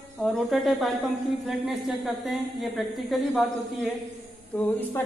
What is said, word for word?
और rotor tape oil pump की flatness check करते हैं। ये प्रैक्टिकली बात होती है। तो इस पर